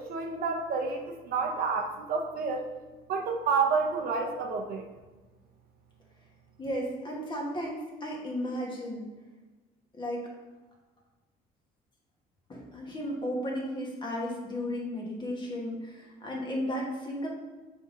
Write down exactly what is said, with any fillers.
showing that courage is not the absence of fear, but the power to rise above it. Yes, and sometimes I imagine like him opening his eyes during meditation, and in that single